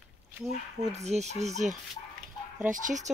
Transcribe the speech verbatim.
Ну, вот здесь везде расчистил.